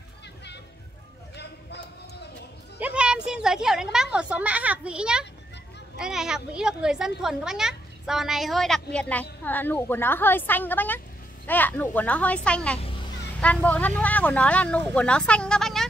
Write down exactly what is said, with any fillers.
Tiếp theo em xin giới thiệu đến các bác một số mã hạc vĩ nhá. Đây này, hạc vĩ được người dân thuần các bác nhá. Giò này hơi đặc biệt này, nụ của nó hơi xanh các bác nhá. Đây ạ, nụ của nó hơi xanh này. Toàn bộ thân hoa của nó là nụ của nó xanh các bác nhá.